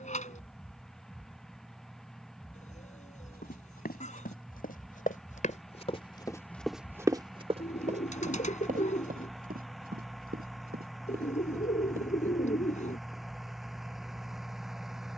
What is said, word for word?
(no speech)